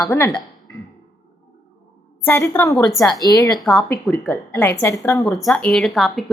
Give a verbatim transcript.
ആകുന്നുണ്ട്. ചരിത്രം കുറിച്ച ഏഴ് കാപ്പിക്കുരുക്കൾ അല്ലെ ചരിത്രം കുറിച്ച ഏഴ് കാപ്പിക്കുരുക്കൾ